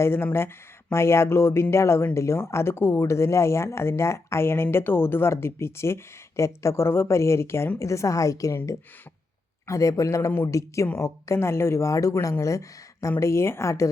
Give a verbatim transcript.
അതായത് നമ്മുടെ മയോഗ്ലോബിൻ്റെ അളവുണ്ടല്ലോ അത് കൂടുതലായാൽ അതിൻ്റെ അയണിൻ്റെ തോത് വർദ്ധിപ്പിച്ച് രക്തക്കുറവ് പരിഹരിക്കാനും ഇത് സഹായിക്കുന്നുണ്ട്. അതേപോലെ നമ്മുടെ മുടിക്കും ഒക്കെ നല്ല ഒരുപാട് ഗുണങ്ങൾ നമ്മുടെ ഈ ആട്ടിറച്ചി